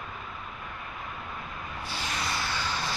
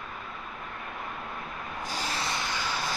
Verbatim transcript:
(no speech)